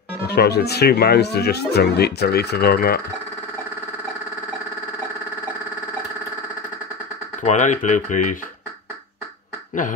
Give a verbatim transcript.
I suppose it's two minds to just delete, delete it on that. Come on, any blue, please. No.